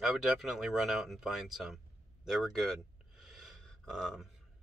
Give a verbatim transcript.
I would definitely run out and find some. They were good. Um,